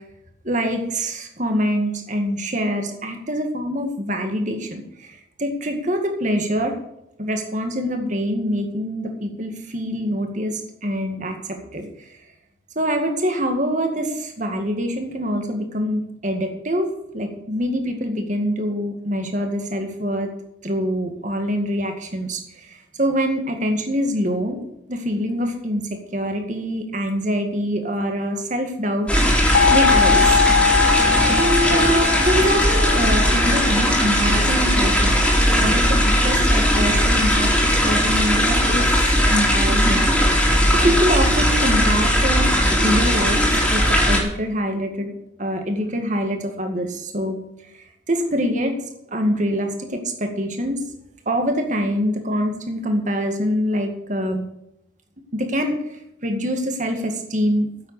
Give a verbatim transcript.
Likes, comments, and shares act as a form of validation. They trigger the pleasure response in the brain, making the people feel noticed and accepted. So I would say, however, this validation can also become addictive. Like many people begin to measure the self worth through online reactions. So when attention is low, the feeling of insecurity, anxiety, or self doubt may arise. Edited highlighted uh, edited highlights of others. So this creates unrealistic expectations. Over the time, the constant comparison, like uh, they can reduce the self-esteem,